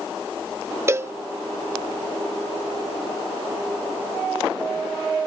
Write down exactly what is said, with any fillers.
(no speech)